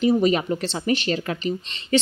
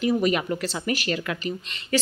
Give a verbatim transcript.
हूँ वही आप लोग के साथ में शेयर करती हूँ।